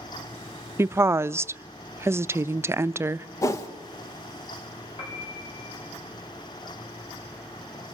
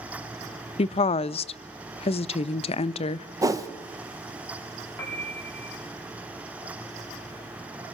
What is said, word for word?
He paused, hesitating to enter.